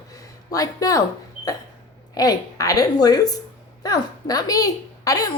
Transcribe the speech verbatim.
Like, no. Hey, I didn't lose. No, not me. I didn't